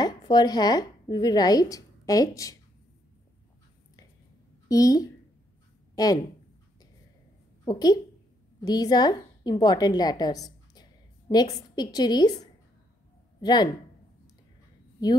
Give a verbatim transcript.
For have, we will write H E N. Okay, these are important letters. Next picture is run.